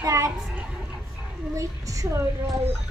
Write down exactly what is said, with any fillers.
That's literal.